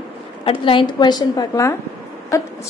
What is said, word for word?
அடுத்து ninth question பார்க்கலாம்.